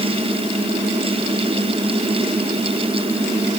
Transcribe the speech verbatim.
(no speech)